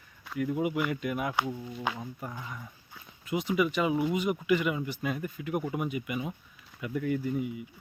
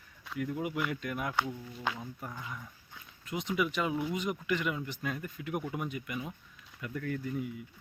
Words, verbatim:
ఇది కూడా పోయినట్టే. నాకు అంత చూస్తుంటే చాలా లూజ్గా కుట్టేసేయడం అనిపిస్తుంది. నేనైతే ఫిట్గా కుట్టమని చెప్పాను. పెద్దగా దీని